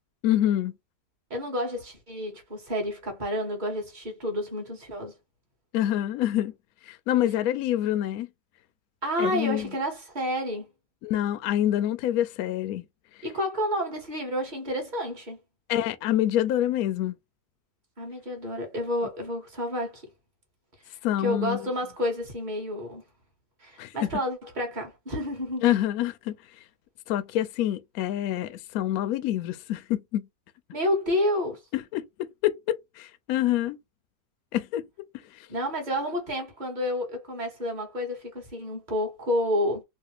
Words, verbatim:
Uhum. Eu não gosto de assistir, tipo, série e ficar parando, eu gosto de assistir tudo, eu sou muito ansiosa. Aham. Não, mas era livro, né? Era Ah, um eu achei que livro. era série. Não, ainda não teve a série. E qual que é o nome desse livro? Eu achei interessante. É a mediadora mesmo. A Mediadora. Eu vou, eu vou salvar aqui. Que eu gosto de São. umas coisas assim, meio. Mais pra lá do que pra cá. Aham. Só que assim, é, são nove livros. Meu Deus! Aham. Não, mas eu arrumo tempo. Quando eu, eu começo a ler uma coisa, eu fico assim, um pouco.